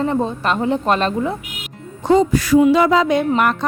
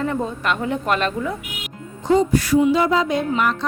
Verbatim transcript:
নেব, তাহলে কলাগুলো খুব সুন্দরভাবে মাখা